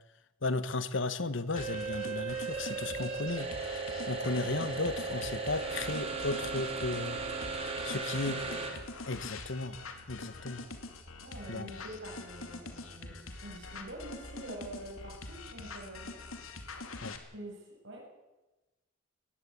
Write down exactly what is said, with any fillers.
Bah, notre inspiration de base, elle vient de la nature, c'est tout ce qu'on connaît. On connaît rien d'autre, on ne sait pas créer autre que ce qui est exactement, exactement. Ouais, Donc, donc les, euh, je, je suis bonne aussi euh, partie, donc, euh, ouais. mais c'est- ouais.